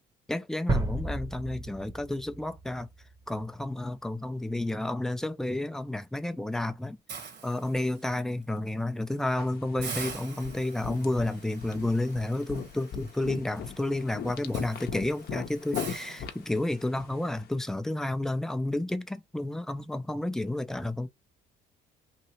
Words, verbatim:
Chắc chắn là cũng an tâm đây, trời ơi, có tôi support cho. Còn không ờ, còn không thì bây giờ ông lên Shopee á, ông đặt mấy cái bộ đàm á, ờ, ông đeo vô tai đi, rồi ngày mai, rồi thứ hai ông lên công ty ông công ty là ông vừa làm việc là vừa liên hệ với tôi tôi tôi, tôi liên lạc tôi liên lạc qua cái bộ đàm, tôi chỉ ông cho, chứ tôi kiểu gì tôi lo không à, tôi sợ thứ hai ông lên đó ông đứng chết cắt luôn á, ông ông không nói chuyện với người ta là không.